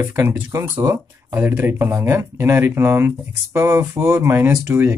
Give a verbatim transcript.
f கண்டுபிடிச்சிருக்கோம். So அதை எடுத்து ரைட் பண்ணலாங்க. என்ன ரைட் பண்ணலாம்? X power four minus two